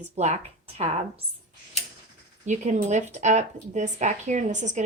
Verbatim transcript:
these black tabs. You can lift up this back here, and this is going to